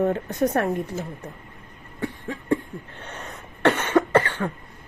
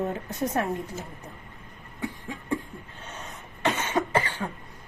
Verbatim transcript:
असं सांगितलं होतं.